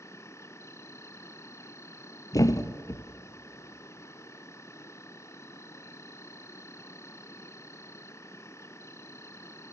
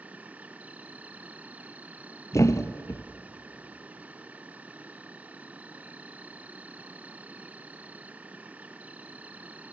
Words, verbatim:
(no speech)